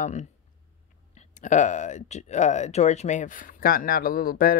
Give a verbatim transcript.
um, uh, uh, George may have gotten out a little better.